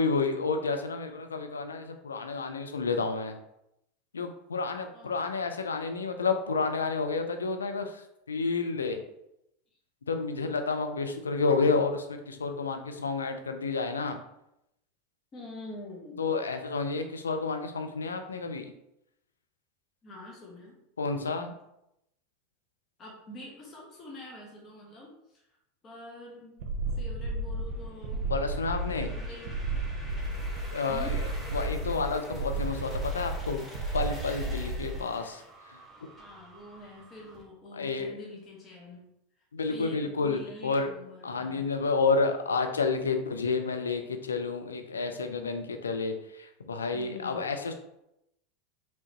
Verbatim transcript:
वही, वही। और जैसे ना मेरे को ना कभी कभार ना जैसे पुराने गाने भी सुन लेता हूँ मैं। जो पुराने पुराने ऐसे गाने नहीं, मतलब पुराने गाने हो गए मतलब जो ना बस फील दे। तो जैसे लता मंगेशकर के हो गए और उसमें किशोर कुमार के सॉन्ग ऐड कर दिए जाए ना, तो ऐसे सॉन्ग, ये किशोर कुमार के सॉन्ग सुने हैं आपने कभी? हाँ सुना है। कौन सा? अब भी सब सुना है वैसे तो मतलब, पर फेवरेट बोलूँ तो वाला सुना आपने? वही। अ, हम्म। वो एक तो वाला तो बहुत फेमस हुआ था, पता है आपको? पल पल दिल के पास। हाँ वो है, फिर वो ओ मेरे ए, दिल के चैन, बिल्कुल ये बिल्कुल। नीले नीले और अंबर। हाँ, नींद में और आज चल के तुझे मैं लेके चलूं एक ऐसे गगन के तले। भाई अब हम्म। ऐसे